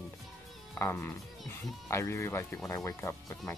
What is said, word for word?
Um, I really like it when I wake up with my